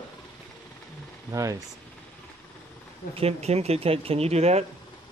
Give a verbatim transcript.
Nice. Kim, Kim, can, can, can you do that?